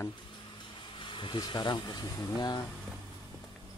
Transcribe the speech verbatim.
Jadi sekarang posisinya